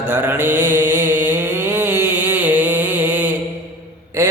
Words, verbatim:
ધરણી